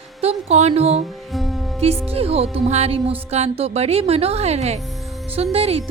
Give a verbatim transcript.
तुम कौन हो? किसकी हो? तुम्हारी मुस्कान तो बड़ी मनोहर है। सुंदरी